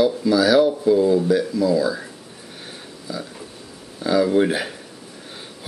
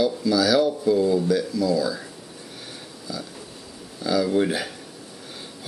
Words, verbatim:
Help my help a little bit more. Uh, I would